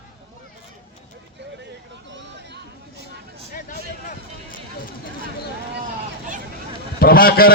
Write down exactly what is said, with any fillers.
Prabhakar